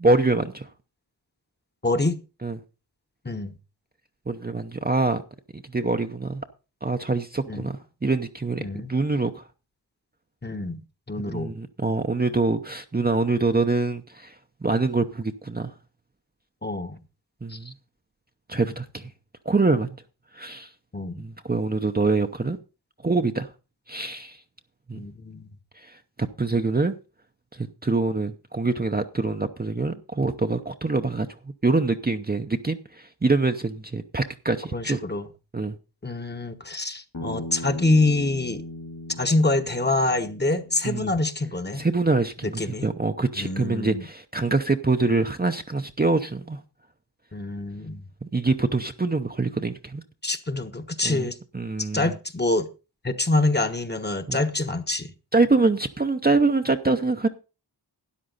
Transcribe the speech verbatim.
머리를 만져. 머리? 응, 음, 머리를 만져. 아, 이게 내 머리구나. 아, 잘 음, 있었구나. 이런 느낌을 해. 음, 눈으로 가. 음, 눈으로. 음, 어, 오늘도, 누나, 오늘도 너는 많은 걸 보겠구나. 어, 음, 잘 부탁해. 코를 만져. 어, 음, 고야, 오늘도 너의 역할은 호흡이다. 음, 음, 나쁜 세균을, 이제 들어오는, 공기통에 나, 들어오는 나쁜 세균을, 코, 너가 코털로 막아줘. 요런 느낌, 이제, 느낌? 이러면서 이제 발끝까지 그런 쭉. 식으로. 응, 음, 어, 자기 자신과의 대화인데 음. 세분화를 시킨 거네. 세분화를 시킨 거지. 야, 느낌이. 어, 그치. 그러면 이제 음, 감각세포들을 하나씩 하나씩 깨워주는 거야. 음, 이게 보통 십 분 정도 걸리거든, 이렇게 하면. 십 분 정도? 음, 그치. 음, 짧, 뭐, 대충 하는 게 아니면은 음. 짧진 않지. 짧으면, 십 분은 짧으면 짧다고 생각할.